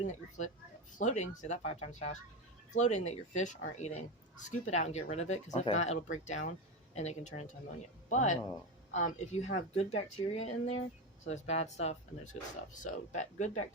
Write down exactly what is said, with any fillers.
that you're flip, floating, say that five times fast, floating that your fish aren't eating, scoop it out and get rid of it, because okay. if not, it'll break down and it can turn into ammonia. But oh. um, if you have good bacteria in there, so there's bad stuff and there's good stuff. So ba- good bacteria